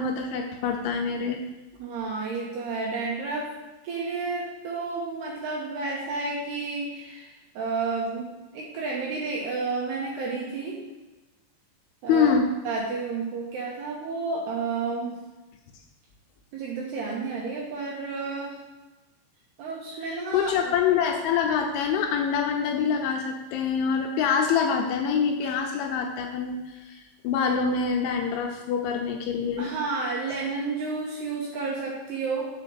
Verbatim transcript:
बहुत इफेक्ट पड़ता है मेरे। हाँ, ये तो है। डैंड्रफ के लिए तो मतलब ऐसा है कि अ, एक रेमेडी दे अ, मैंने करी थी। अ, हम्म। बताती हूँ उनको क्या था वो। अ, मुझे एकदम से याद नहीं आ रही है पर अ, उसमें ना। कुछ अपन वैसा लगाते हैं ना, अंडा वंडा भी लगा सकते हैं, और प्याज लगाते हैं, नहीं नहीं प्याज लगाते हैं अपन बालों में डैंड्रफ वो करने के लिए। हाँ, लेमन जूस यूज कर सकती हो।